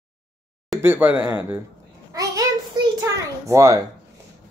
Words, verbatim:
Bit by the ant, dude. I am three times. Why?